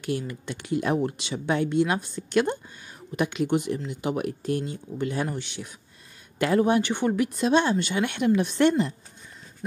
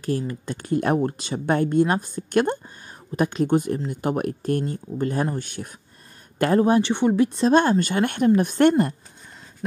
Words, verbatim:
كامل تاكليه الاول تشبعي بيه نفسك كده وتاكلي جزء من الطبق التاني وبالهنا والشفا. تعالوا بقى نشوفوا البيتزا بقى، مش هنحرم نفسنا.